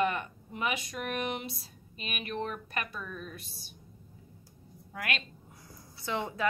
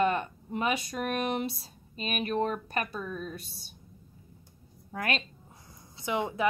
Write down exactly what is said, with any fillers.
uh, mushrooms and your peppers. All right, so that